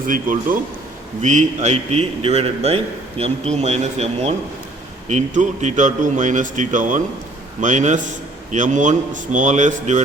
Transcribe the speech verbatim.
is equal to V I T divided by M two minus M one into theta two minus theta one minus M one small s divided